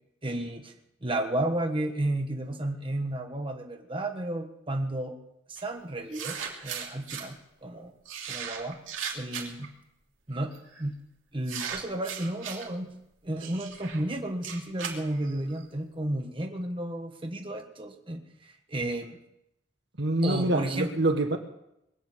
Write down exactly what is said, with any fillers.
el, la guagua que, eh, que te pasan es una guagua de verdad, pero cuando Sam revive, eh, al final, como, como guagua, el, no, el eso que parece no es una guagua, eh, uno de estos muñecos, lo que significa que, como que deberían tener como muñecos de los fetitos estos. Eh, eh, No, o, mira, por lo, ejemplo, lo que pasa.